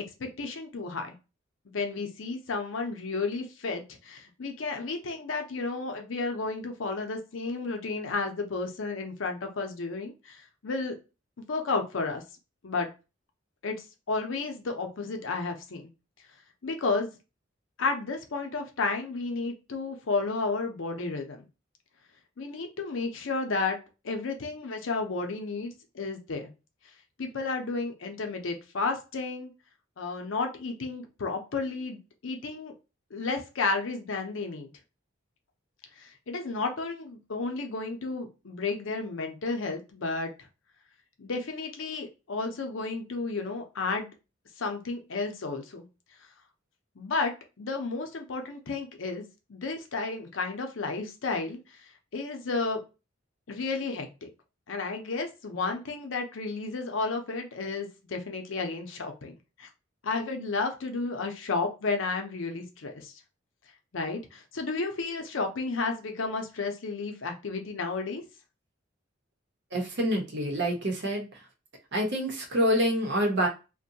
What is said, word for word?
expectation too high. When we see someone really fit, we can we think that, you know, if we are going to follow the same routine as the person in front of us doing, will work out for us. But it's always the opposite I have seen. Because at this point of time, we need to follow our body rhythm. We need to make sure that everything which our body needs is there. People are doing intermittent fasting, uh, not eating properly, eating less calories than they need. It is not on- only going to break their mental health, but definitely also going to, you know, add something else also. But the most important thing is this time kind of lifestyle is uh, really hectic. And I guess one thing that releases all of it is definitely again shopping. I would love to do a shop when I'm really stressed, right? So, do you feel shopping has become a stress relief activity nowadays? Definitely. Like you said, I think scrolling or buying